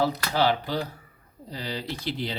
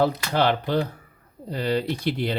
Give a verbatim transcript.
altı çarpı iki diyerek